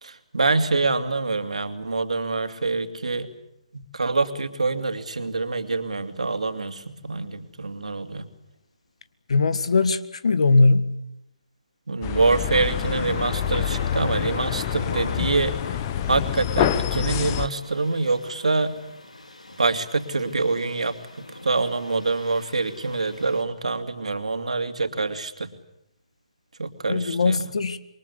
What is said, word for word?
Ben şeyi anlamıyorum yani bu Modern Warfare iki Call of Duty oyunları hiç indirime girmiyor. Bir de alamıyorsun falan gibi durumlar oluyor. Remaster'ları çıkmış mıydı onların? Warfare ikinin remaster'ı çıktı ama remaster dediği hakikaten ikinin remaster'ı mı yoksa başka tür bir oyun yapıp da ona Modern Warfare iki mi dediler onu tam bilmiyorum. Onlar iyice karıştı. Çok karıştı ya. Remaster